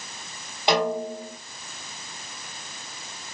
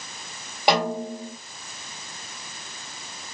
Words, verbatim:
(no speech)